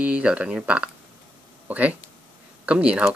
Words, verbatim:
就等於八 ，OK。咁然後